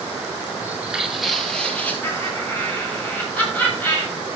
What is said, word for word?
(no speech)